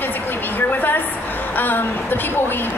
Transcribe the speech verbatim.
physically be here with us. Um, the people we